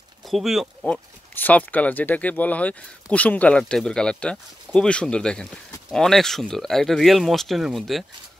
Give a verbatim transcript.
খুবই soft colour, যেটাকে বলা হয় কুসুম কালার টাইপের কালারটা, খুবই সুন্দর দেখেন, অনেক সুন্দর। আর এটা রিয়েল মসলিনের মধ্যে